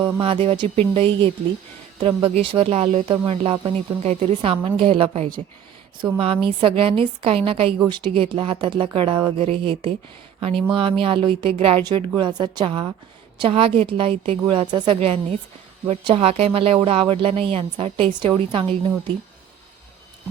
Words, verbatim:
महादेवाची पिंडही घेतली. त्र्यंबकेश्वरला आलो आहे तर म्हटलं आपण इथून काहीतरी सामान घ्यायला पाहिजे. सो मग आम्ही सगळ्यांनीच काही ना काही गोष्टी घेतल्या, हातातला कडा वगैरे हे ते. आणि मग आम्ही आलो इथे ग्रॅज्युएट गुळाचा चहा चहा घेतला इथे गुळाचा सगळ्यांनीच. बट चहा काही मला एवढा आवडला नाही, यांचा टेस्ट एवढी चांगली नव्हती.